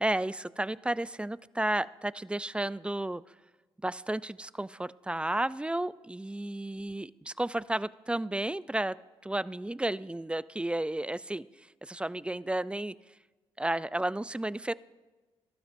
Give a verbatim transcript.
É, isso tá me parecendo que tá tá te deixando bastante desconfortável e desconfortável também pra tua amiga linda, que é é assim, essa sua amiga ainda nem ah, ela não se manife